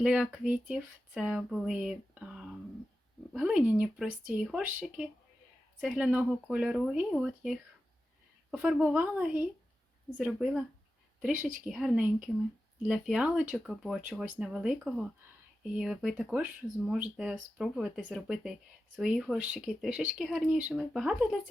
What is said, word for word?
Для квітів це були а, глиняні прості горщики цегляного кольору, і от їх пофарбувала і зробила трішечки гарненькими. Для фіалочок або чогось невеликого. І ви також зможете спробувати зробити свої горщики трішечки гарнішими. Багато для цього